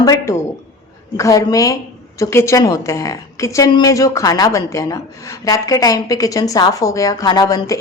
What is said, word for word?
number two, घर में जो किचन होते हैं, किचन में जो खाना बनते हैं ना, रात के टाइम पे किचन साफ हो गया, खाना बनते